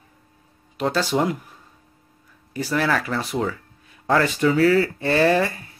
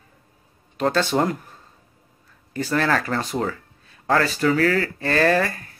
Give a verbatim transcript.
Tô até suando. Isso não é Anacleon, suor. Ora, esse dormir é